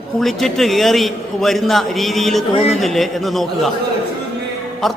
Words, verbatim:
കുളിച്ചിട്ട് കയറി വരുന്ന രീതിയിൽ തോന്നുന്നില്ലേ എന്ന് നോക്കുക.